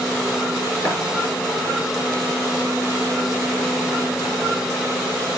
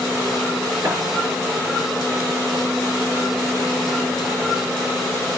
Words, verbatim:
(no speech)